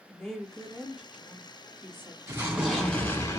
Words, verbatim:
Very good engine, he said.